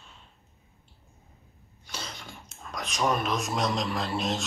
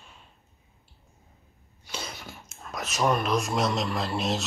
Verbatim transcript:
But some of those men, my knees.